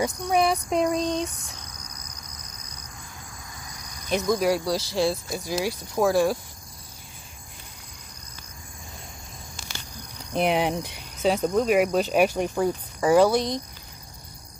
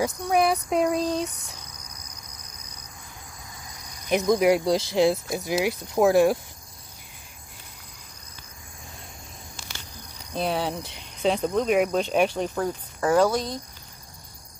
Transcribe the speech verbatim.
There's some raspberries. His blueberry bush has, is very supportive. And since the blueberry bush actually fruits early,